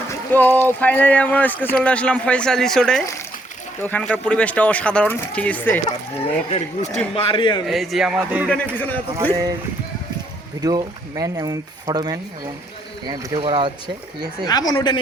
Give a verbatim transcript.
তো ফাইনালি আমরা আজকে চলে আসলাম ফয়সাল রিসোর্টে। তো ওখানকার পরিবেশটা অসাধারণ, ঠিক আছে। এই যে আমাদের আমাদের ভিডিও ম্যান এবং ফটোম্যান এবং এখানে ভিডিও করা হচ্ছে, ঠিক আছে।